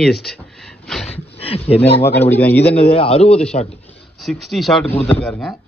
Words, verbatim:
என்னென்னமோ கண்டுபிடிக்கிறாங்க. இது என்னது அறுபது ஷாட் சிக்ஸ்டி ஷாட் கொடுத்துருக்காருங்க.